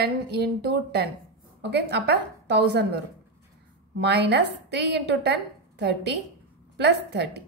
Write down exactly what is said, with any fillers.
ten into ten. Okay, அப்ப one thousand வரும். Minus three into ten, thirty plus thirty.